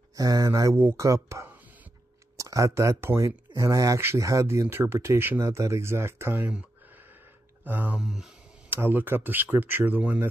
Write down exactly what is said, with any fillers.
And I woke up at that point, and I actually had the interpretation at that exact time. Um, I'll look up the scripture, the one that